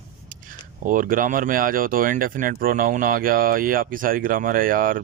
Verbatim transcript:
और ग्रामर में आ जाओ तो इंडेफिनेट प्रोनाउन आ गया। ये आपकी सारी ग्रामर है यार।